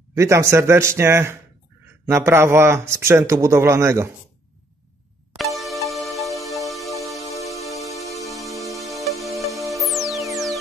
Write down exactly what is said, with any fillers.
Witam serdecznie. Naprawa sprzętu budowlanego.